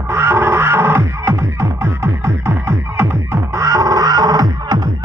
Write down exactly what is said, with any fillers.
(no speech)